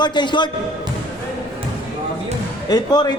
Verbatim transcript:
Change court. eight four, eight